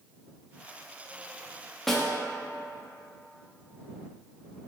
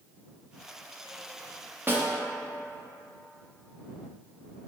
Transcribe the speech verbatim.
(no speech)